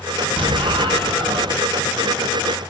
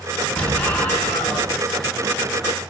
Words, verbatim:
(no speech)